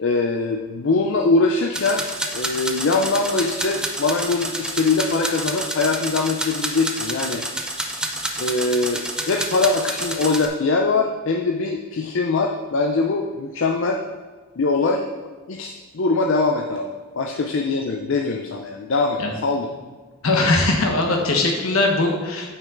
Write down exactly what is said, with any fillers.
Ee, bununla uğraşırken e, yandan da işte marangozluk işleriyle para kazanıp hayatını devam ettirebileceksin. Yani e, hep para akışının olacak bir yer var, hem de bir fikrin var. Bence bu mükemmel bir olay. Hiç durma, devam et abi. Başka bir şey diyemiyorum, demiyorum sana yani. Devam et, yani. Saldır. Valla teşekkürler bu